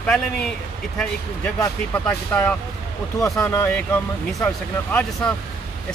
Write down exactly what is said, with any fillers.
पहले भी इत्थे एक जगह थी पता किया, उतों असा ना ये काम नहीं समझ सकना। अज असा